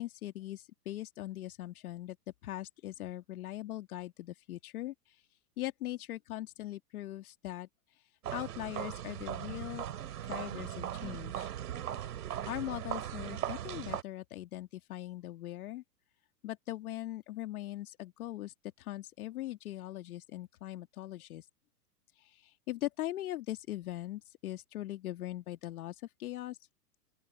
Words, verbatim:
cities based on the assumption that the past is a reliable guide to the future, yet nature constantly proves that outliers are the real drivers of change. Our models are getting better at identifying the where, but the when remains a ghost that haunts every geologist and climatologist. If the timing of these events is truly governed by the laws of chaos,